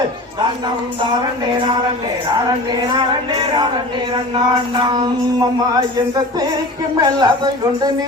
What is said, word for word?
அண்ணம் நாரண்டே நாரண்டே நாரண்டே நாரண்டே நாரண்டே அண்ணா அண்ணா அம்மா எந்த தேரிக்கு மேல் அதை கொண்டு